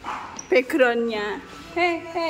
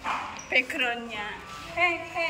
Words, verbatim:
backgroundnya. Hei, hei.